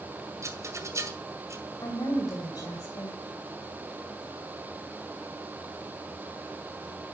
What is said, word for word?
I know you didn't, Jasper.